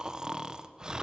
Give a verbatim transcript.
(no speech)